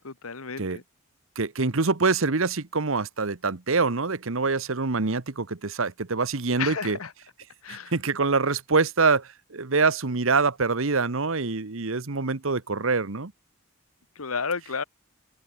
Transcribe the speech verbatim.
Que Totalmente. que que incluso puede servir así como hasta de tanteo, ¿no? De que no vaya a ser un maniático que te sa que te va siguiendo y que y que con la respuesta, eh, veas su mirada perdida, ¿no? Y y es momento de correr, ¿no? Claro, claro.